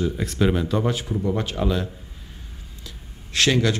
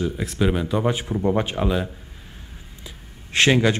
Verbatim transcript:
eksperymentować, próbować, ale sięgać